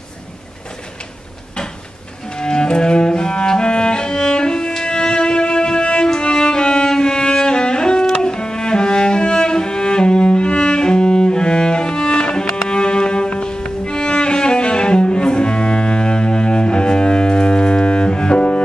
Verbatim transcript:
(no speech)